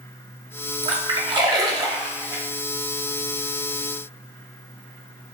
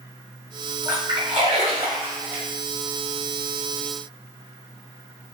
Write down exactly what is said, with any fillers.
(no speech)